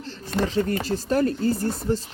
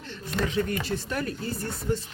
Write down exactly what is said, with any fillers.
з нержавіючої сталі і зі свистку.